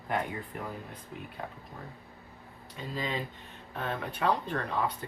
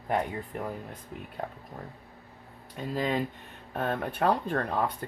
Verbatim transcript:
that you're feeling this week, Capricorn. And then um, a challenge or an obstacle